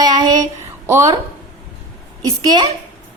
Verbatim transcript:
है और इसके